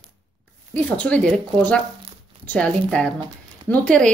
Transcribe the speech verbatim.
vi faccio vedere cosa c'è all'interno. Noterete